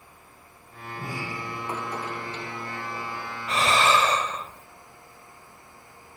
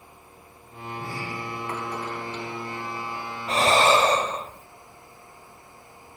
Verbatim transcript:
(no speech)